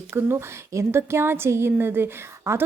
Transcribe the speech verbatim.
ക്കുന്നു എന്തൊക്കെയാ ചെയ്യുന്നത് അത്